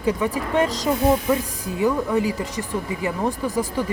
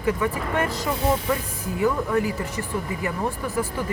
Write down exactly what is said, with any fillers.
двадцять першого персил, літр шістсот дев'яносто за сто